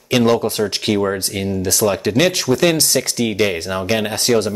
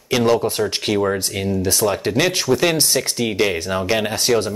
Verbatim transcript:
in local search keywords in the selected niche within sixty days. Now again, S E O is a